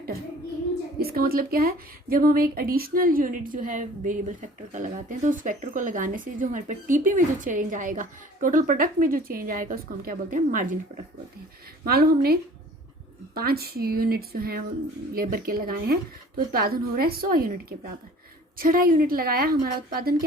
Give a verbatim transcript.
इसका मतलब क्या है, जब हम एक एडिशनल यूनिट जो है वेरिएबल फैक्टर का लगाते हैं तो उस फैक्टर को लगाने से जो हमारे पास टीपी में जो चेंज आएगा, टोटल प्रोडक्ट में जो चेंज आएगा, उसको हम क्या बोलते हैं, मार्जिन प्रोडक्ट बोलते हैं। मान लो हमने पाँच यूनिट्स जो हैं लेबर के लगाए हैं तो उत्पादन हो रहा है सौ यूनिट के बराबर। छठा यूनिट लगाया, हमारा उत्पादन क्या